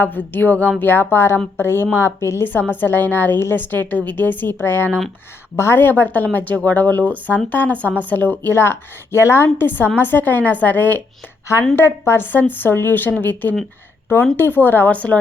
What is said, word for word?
ఉద్యోగం, వ్యాపారం, ప్రేమ, పెళ్లి సమస్యలైన, రియల్ ఎస్టేట్, విదేశీ ప్రయాణం, భార్యాభర్తల మధ్య గొడవలు, సంతాన సమస్యలు, ఇలా ఎలాంటి సమస్యకైనా సరే hundred percent solution with in twenty four అవర్స్లో